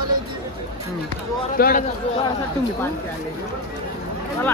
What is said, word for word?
थोड़ा सा थोड़ा सा तुम